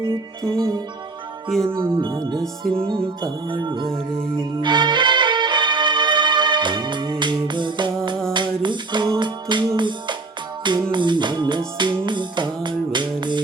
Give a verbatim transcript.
N മനസ്സിൻ താഴ്വരയിൽ ദേവദാരു പൂത്തു എൻ മനസ്സിൻ താഴ്വരയിൽ.